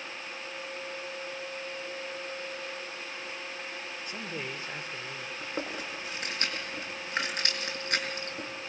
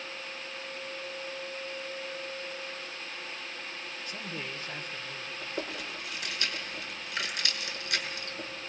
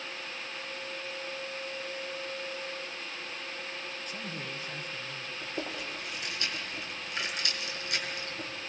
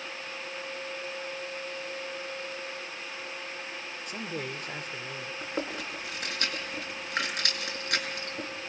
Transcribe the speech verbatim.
Some days after work,